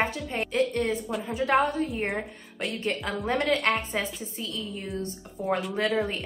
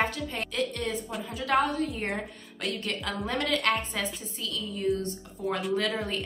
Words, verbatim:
have to pay. It is one hundred dollars a year, but you get unlimited access to C E Us for literally